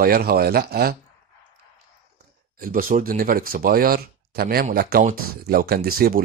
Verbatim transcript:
غيرها ولا لا. الباسورد نيفر اكسباير تمام، والاكونت لو كان ديسيبل